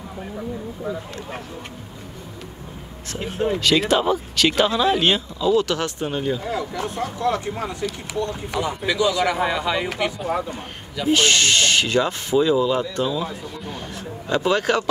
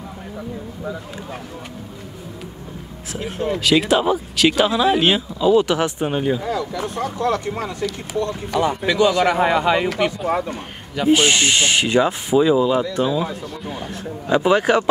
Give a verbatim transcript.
Achei que tava, achei que tava na linha. Olha o outro arrastando ali, ó. É, eu quero só a cola aqui, mano. Não sei que porra que foi. Olha lá, pegou agora a raia, a raia e o pipa. Já foi o pipa. Já foi, ó, o latão. Aí vai